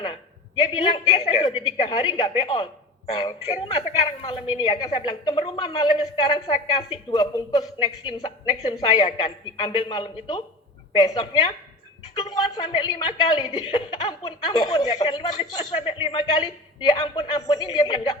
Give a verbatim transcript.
Nah, dia bilang, ya saya sudah tiga hari nggak beol. Ah, okay. Ke rumah sekarang malam ini ya kan, saya bilang, ke rumah malamnya sekarang saya kasih dua bungkus Nexim, Nexim saya kan, diambil malam itu, besoknya keluar sampai lima kali, dia ampun ampun ya kan, keluar sampai lima kali, dia ampun ampun ini dia bilang nggak